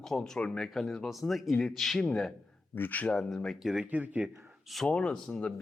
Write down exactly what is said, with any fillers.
kontrol mekanizmasını iletişimle güçlendirmek gerekir ki sonrasında